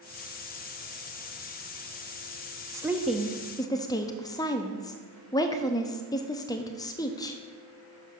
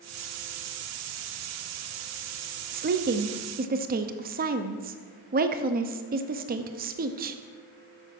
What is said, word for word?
Sleeping is the state of silence, wakefulness is the state of speech.